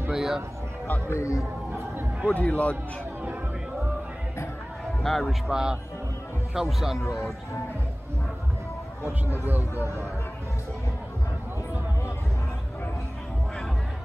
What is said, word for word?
Beer at the Buddy Lodge Irish Bar, Cowsand Road, watching the world go by.